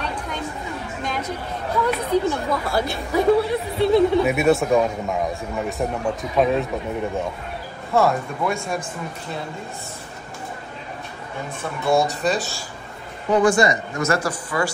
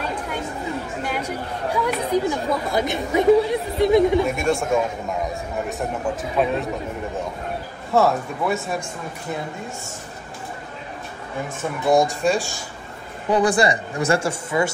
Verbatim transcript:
Nighttime magic. How is this even a vlog? Like, what is this even gonna Maybe this will go into tomorrow's, even though we said no more two-putters, but maybe it will. Huh, the boys have some candies and some goldfish. What was that? Was that the first